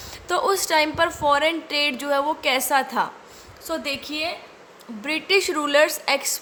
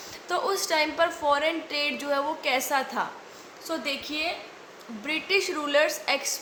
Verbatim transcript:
तो उस टाइम पर फॉरेन ट्रेड जो है वो कैसा था। सो so, देखिए, ब्रिटिश रूलर्स